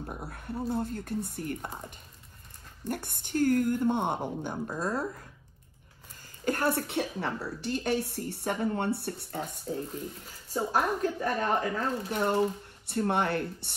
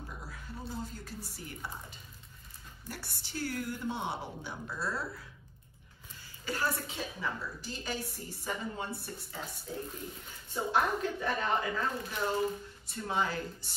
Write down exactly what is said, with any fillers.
I don't know if you can see that. Next to the model number, it has a kit number, D A C seven one six S A B. So I'll get that out and I will go to my